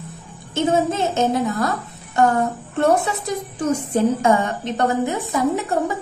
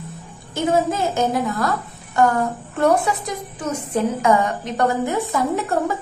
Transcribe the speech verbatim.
இது வந்து என்னன்னா க்ளோசஸ்ட் டு சன், இப்போ வந்து சன்னுக்கு ரொம்ப